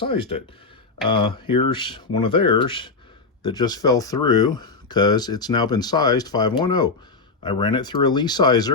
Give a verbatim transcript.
sized it. Uh, here's one of theirs that just fell through because it's now been sized five one zero. I ran it through a Lee sizer.